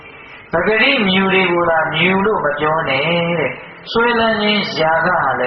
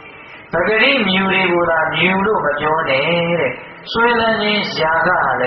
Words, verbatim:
ပဂရိမြူတွေကိုသာမြူလို့မပြောနဲ့တဲ့ဆွဲလန်းခြင်းຢာကလည်း